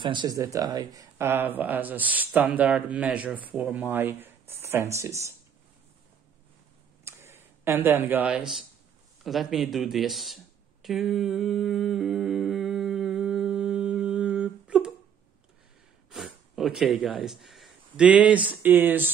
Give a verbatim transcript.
fences that I have as a standard measure for my fences. And then guys, let me do this. Okay guys, this is